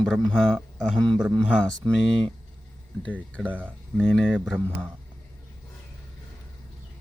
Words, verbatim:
బ్రహ్మ అహం బ్రహ్మాస్మి అంటే ఇక్కడ నేనే బ్రహ్మ.